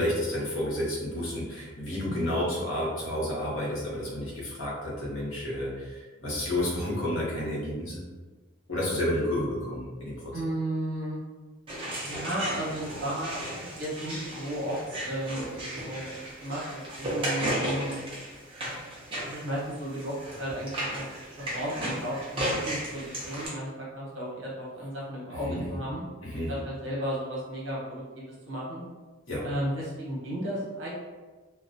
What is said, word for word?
Vielleicht ist deinen Vorgesetzten wussten, wie du genau zu Ar zu Hause arbeitest, aber dass man dich gefragt hatte: „Mensch, äh, was ist los? Warum kommen da keine Ergebnisse?“ Oder hast du selber die Kurve bekommen in dem Prozess? Hm, ja, also es war jetzt nicht so oft, äh, so gemacht. Meistens so die Hauptzeit eigentlich schon raus und auch manchmal kam's da auch eher drauf an, Sachen im Auge Mhm. zu haben, Mhm. statt halt selber so was mega Produktives zu machen. Ja. Ähm, deswegen ging das eigentlich.